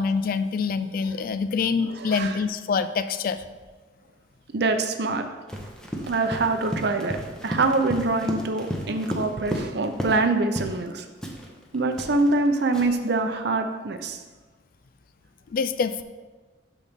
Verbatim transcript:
and gentle lentil, uh, the grain lentils for texture. That's smart. I'll have to try that. I have been trying to incorporate more plant-based meals, but sometimes I miss the hardness. This def-